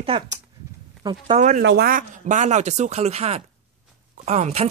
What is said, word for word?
แต่น้องเติ้ลเราว่าบ้านเราจะสู้คฤหาสน์อ๋อท่าน